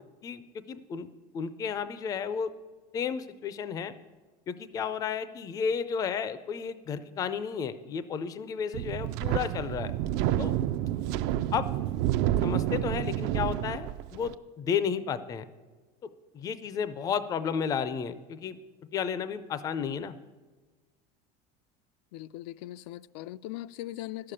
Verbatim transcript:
कि क्योंकि उन उनके यहाँ भी जो है वो सेम सिचुएशन है, क्योंकि क्या हो रहा है कि ये जो है कोई एक घर की कहानी नहीं है, ये पॉल्यूशन की वजह से जो है वो पूरा चल रहा है। तो अब समझते तो हैं लेकिन क्या होता है, वो दे नहीं पाते हैं। तो ये चीज़ें बहुत प्रॉब्लम में ला रही हैं क्योंकि छुट्टियाँ लेना भी आसान नहीं है ना। बिल्कुल, देखिए मैं समझ पा रहा हूँ। तो मैं आपसे भी जानना चा